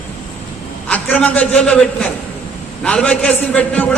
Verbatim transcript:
అక్రమంగా జైల్లో పెట్టినారు. నలభై కేసులు పెట్టినా కూడా